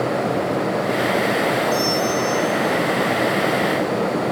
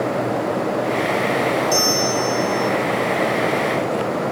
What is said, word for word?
(no speech)